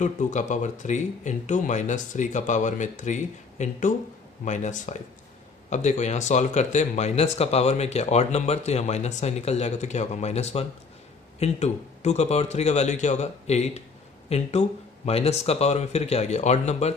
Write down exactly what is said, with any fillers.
Into two का power three into minus three का power में थ्री इंटू माइनस फाइव। अब देखो यहाँ सॉल्व करते हैं, माइनस का पावर में क्या ऑड नंबर, तो यहाँ माइनस साइन निकल जाएगा तो क्या होगा माइनस वन, इंटू टू का पावर थ्री का वैल्यू क्या होगा एट, इंटू माइनस का पावर में फिर क्या आ गया ऑड नंबर,